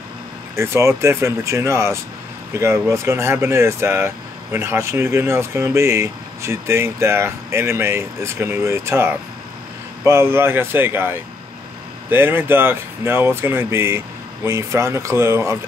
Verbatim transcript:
it's all different between us, because what's gonna happen is that when Hatsune knows it's gonna be, she thinks that anime is gonna be really tough. But like I said, guys, the anime doc knows what's gonna be when you found the clue of